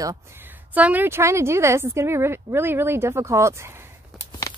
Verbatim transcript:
So I'm going to be trying to do this. It's going to be re really, really difficult.